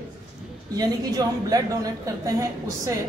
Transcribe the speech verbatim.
यानी कि जो हम ब्लड डोनेट करते हैं उससे